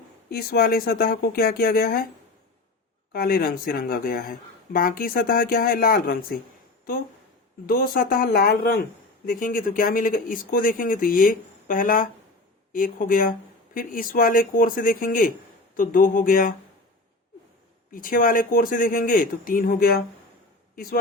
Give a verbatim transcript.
इस वाले सतह को क्या किया गया है, काले रंग से रंगा गया है, बाकी सतह क्या है, लाल रंग से। तो दो सतह लाल रंग देखेंगे तो क्या मिलेगा, इसको देखेंगे तो ये पहला एक हो गया, फिर इस वाले कोर से देखेंगे तो दो हो गया, पीछे वाले कोर से देखेंगे तो तीन हो गया, इस